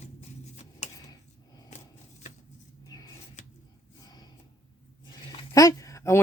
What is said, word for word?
Hey,